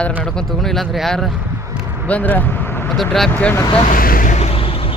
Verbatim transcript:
ಆದ್ರೆ ನಡ್ಕೊಂತ ಹೋಗೋಣ, ಇಲ್ಲಾಂದ್ರೆ ಯಾರು ಬಂದ್ರೆ ಮತ್ತು ಡ್ರಾಪ್ ಕೇಳಂತ